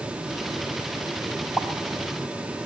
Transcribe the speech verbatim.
(no speech)